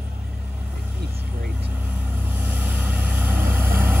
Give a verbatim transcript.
It's great.